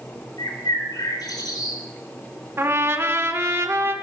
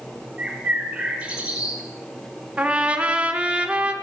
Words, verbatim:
(no speech)